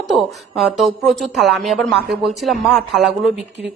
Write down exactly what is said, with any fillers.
তো তো প্রচুর থালা। আমি আবার মাকে বলছিলাম, মা থালাগুলো বিক্রি